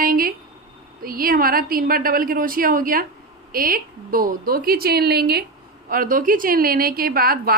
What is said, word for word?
आएंगे तो ये हमारा तीन बार डबल क्रोशिया हो गया, एक दो दो की चेन लेंगे और दो की चेन लेने के बाद